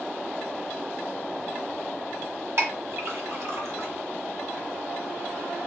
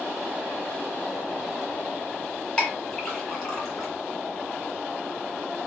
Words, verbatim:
(no speech)